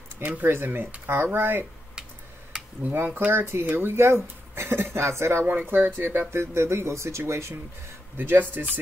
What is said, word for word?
Imprisonment. All right. We want clarity. Here we go. I said I wanted clarity about the, the legal situation, the justice situation.